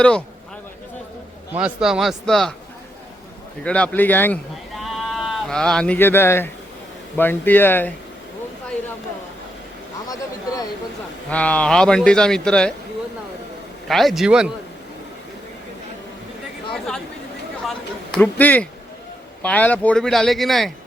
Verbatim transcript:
मस्त मस्त. इकडे आपली गँग. हा अनिकेत आहे, बंटी आहे. हा हा बंटीचा मित्र आहे. काय जीवन. तृप्ती पायाला फोड बीड आले की नाही.